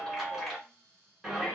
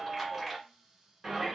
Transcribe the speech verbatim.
(no speech)